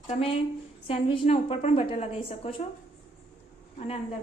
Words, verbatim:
તમે સેન્ડવિચના ઉપર પણ બટર લગાવી શકો છો અને અંદર